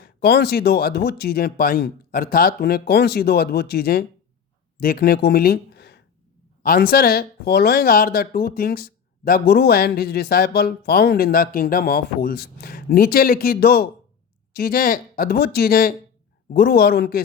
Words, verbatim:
कौन सी दो अद्भुत चीज़ें पाईं, अर्थात उन्हें कौन सी दो अद्भुत चीज़ें देखने को मिली। आंसर है following are the two things the Guru and his disciple found in the kingdom of फूल्स। नीचे लिखी दो चीज़ें, अद्भुत चीज़ें गुरु और उनके